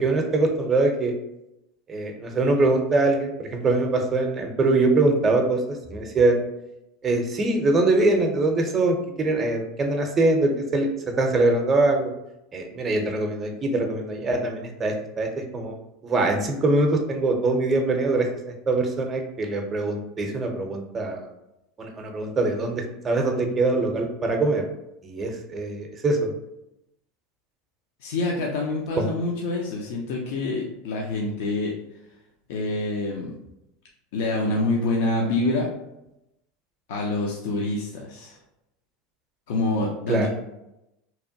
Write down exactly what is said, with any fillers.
Yo no estoy acostumbrado a que, eh, no sé, uno pregunta a alguien, por ejemplo, a mí me pasó en en Perú, yo preguntaba cosas y me decían, eh, sí, ¿de dónde vienen? ¿De dónde son? ¿Qué quieren? Eh, ¿qué andan haciendo? ¿Qué cele se están celebrando algo? Eh, mira, yo te recomiendo aquí, te recomiendo allá, también está esto, está esto, y es como, guau, en cinco minutos tengo todo mi día planeado gracias a esta persona que le pregun te hizo una pregunta una una pregunta de dónde ¿sabes dónde queda un local para comer? Y es, eh, es eso. Sí, acá también pasa mucho eso. Siento que la gente em, le da una muy buena vibra a los turistas, como dando Claro.